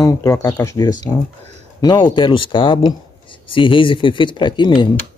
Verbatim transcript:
Trocar a caixa de direção. Não altera os cabos. Esse Razer foi feito para aqui mesmo.